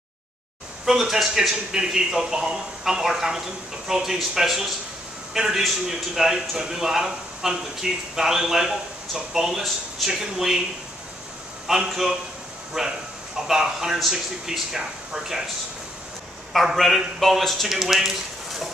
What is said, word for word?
From the Test Kitchen, Minnekeith, Oklahoma, I'm Art Hamilton, the protein specialist, introducing you today to a new item under the Keith Valley label. It's a boneless chicken wing, uncooked, breaded, about one hundred sixty piece count per case. Our breaded boneless chicken wings